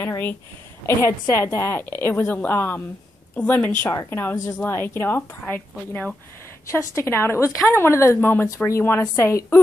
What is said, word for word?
It had said that it was a um, lemon shark, and I was just like, you know, all prideful, you know, chest sticking out. It was kind of one of those moments where you want to say, ooh.